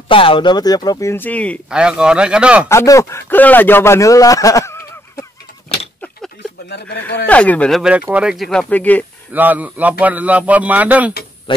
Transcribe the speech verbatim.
Tah, udah mah tiap provinsi. Ayo korek aduh. Aduh, keula jawaban heula. Bener bere korek. Lagi bener bere korek cik rapi ge. Lapor lapor madeng.